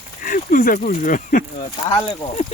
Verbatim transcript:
কুজা কুজা তাহলে কো